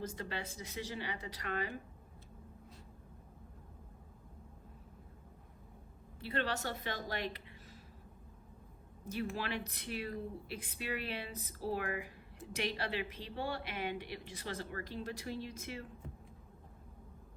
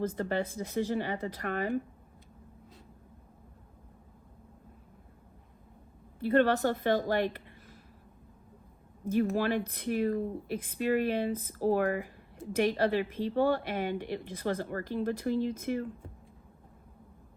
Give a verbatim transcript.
was the best decision at the time. You could have also felt like you wanted to experience or date other people and it just wasn't working between you two.